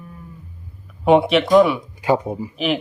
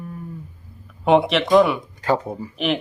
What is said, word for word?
หกเจ็ดคนครับผมอีก